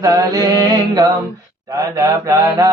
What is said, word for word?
Lingam Dana Prana